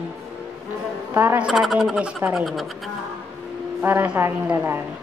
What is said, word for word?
Para sa akin is pareho. Para sa aking lalaki.